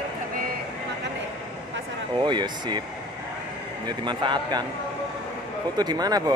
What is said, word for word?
Sampai makan ya, pasaran. Oh ya sip. Ya dimanfaatkan. Foto di mana, Bo?